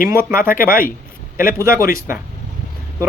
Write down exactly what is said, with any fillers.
হিম্মত না থাকে ভাই, এলে পূজা করিস না।